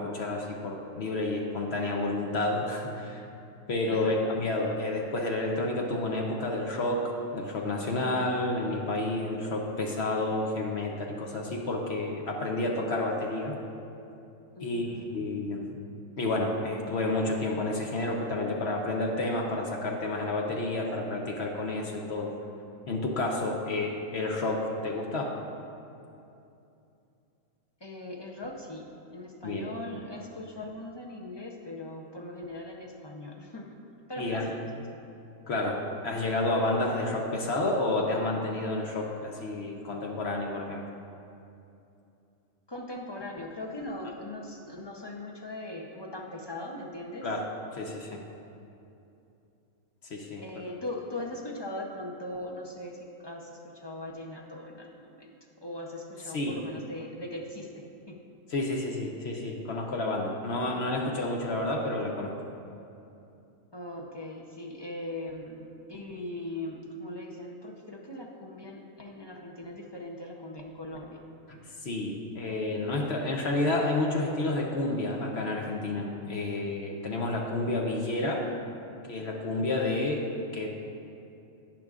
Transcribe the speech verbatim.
luchado así por libre y espontánea voluntad, pero he cambiado. Eh, después de la electrónica tuve una época del rock, del rock nacional, en mi país, del rock pesado, heavy metal y cosas así, porque aprendí a tocar batería. Y, y, y bueno, estuve mucho tiempo en ese género justamente para aprender temas, para sacar temas en la batería, para practicar con eso y todo. En tu caso, eh, ¿el rock te gusta? Eh, el rock sí, en Bien. español escucho algunos en inglés, pero por lo general en español. Pero ¿Y has, clásicos en español. claro, has llegado a bandas de rock pesado o te has mantenido en el rock así contemporáneo, por ejemplo? Contemporáneo, creo que no, no, s- no soy mucho de como tan pesado, ¿me entiendes? Claro, sí, sí, sí. Sí, sí. Eh, ¿tú, tú has escuchado de pronto, no sé si has escuchado vallenato en algún momento, o has escuchado por lo menos Sí, de, de que existe? sí, sí, sí, sí, sí, sí, conozco la banda. No, no la he escuchado mucho, la verdad, pero la conozco. Ok, sí. Em, y, ¿cómo le dicen? Porque creo que la cumbia en, en- en Argentina es diferente a la cumbia en Colombia. Sí, eh, nuestra, en realidad hay muchos estilos de cumbia acá en Argentina. Eh, tenemos la cumbia villera, que es la cumbia de que